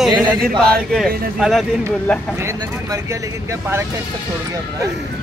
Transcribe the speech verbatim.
Benazir park है, Aladdin बुल्ला। बेनजीर मर गया लेकिन क्या पार्क का इसको छोड़ गया अपना।